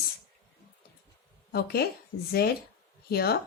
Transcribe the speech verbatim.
Okay, Z here.